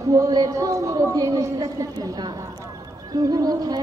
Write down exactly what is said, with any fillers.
구월에 처음으로 비행을 시작했습니다. 그 후로